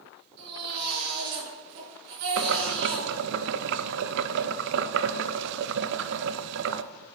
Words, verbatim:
(no speech)